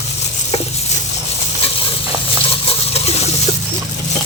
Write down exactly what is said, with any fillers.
(no speech)